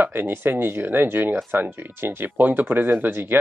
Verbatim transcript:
にせんにじゅうねんじゅうにがつさんじゅういちにち、ポイントプレゼント時期が